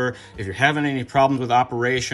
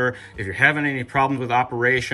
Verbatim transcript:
If you're having any problems with operation,